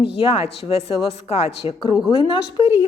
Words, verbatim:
М'яч весело скаче, круглий наш пиріг.